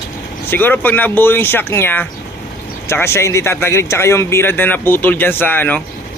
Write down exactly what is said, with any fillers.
Siguro pag nabuo yung shock niya, tsaka siya hindi tatagilid, tsaka yung birad na naputol dyan sa ano,